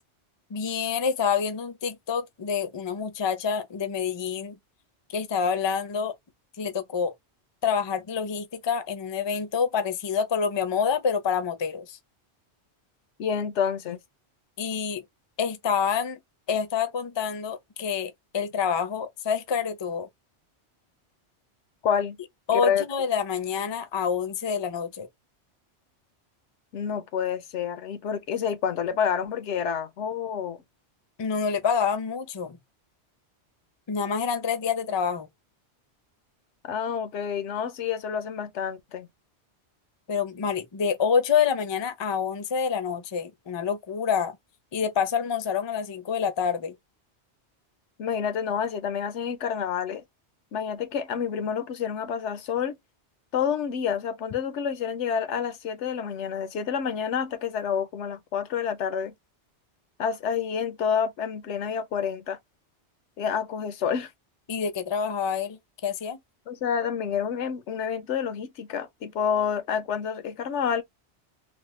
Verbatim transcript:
Bien, estaba viendo un TikTok de una muchacha de Medellín que estaba hablando, que le tocó trabajar de logística en un evento parecido a Colombia Moda, pero para moteros. Y entonces, Y estaban, ella estaba contando que el trabajo, ¿sabes qué horario tuvo? ¿cuál? ¿Qué Ocho red? de la mañana a once de la noche. No puede ser. ¿Y por qué? O sea, ¿y cuánto le pagaron? Porque era, oh, No, no le pagaban mucho, nada más eran tres días de trabajo, ah, ok, no, sí, eso lo hacen bastante. pero Mari, de ocho de la mañana a once de la noche, una locura. Y de paso almorzaron a las cinco de la tarde. Imagínate, no, así también hacen en carnavales. Imagínate que a mi primo lo pusieron a pasar sol todo un día. O sea, ponte tú que lo hicieran llegar a las siete de la mañana, de siete de la mañana hasta que se acabó como a las cuatro de la tarde, as- ahí en toda, en plena Vía cuarenta, eh, a coger sol. ¿Y de qué trabajaba él? ¿Qué hacía? O sea, también era un, em- un evento de logística, tipo, a cuando es carnaval.